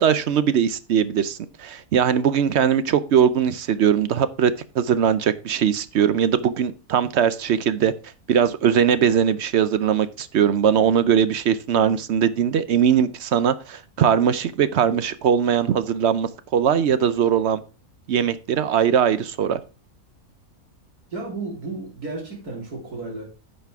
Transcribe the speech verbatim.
Hatta şunu bile isteyebilirsin. Yani bugün kendimi çok yorgun hissediyorum. Daha pratik hazırlanacak bir şey istiyorum. Ya da bugün tam tersi şekilde biraz özene bezene bir şey hazırlamak istiyorum. Bana ona göre bir şey sunar mısın dediğinde eminim ki sana karmaşık ve karmaşık olmayan, hazırlanması kolay ya da zor olan yemekleri ayrı ayrı sorar. Ya bu bu gerçekten çok kolaylaştı.